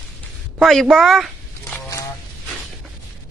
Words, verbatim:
พ่ออีกบ่